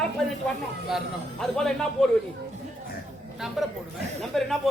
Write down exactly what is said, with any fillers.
பதினெட்டு வரணும். அது போல என்ன போடுவ நீ? நம்பரை போடுவேன். நம்பர் என்ன